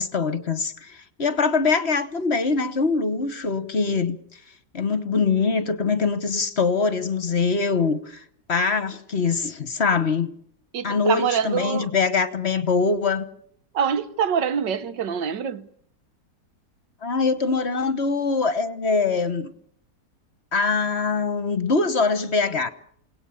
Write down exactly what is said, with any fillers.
históricas. E a própria B H também, né, que é um luxo, que é muito bonito, também tem muitas histórias, museu, parques, sabe? E A tu tá noite também de morando. B H também é boa. Aonde que tu tá morando mesmo, que eu não lembro? Ah, eu tô morando é, a duas horas de B H.